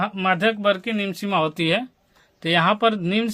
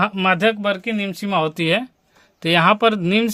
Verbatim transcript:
मध्यक वर्ग की निम्न सीमा होती है। तो यहाँ पर निम्न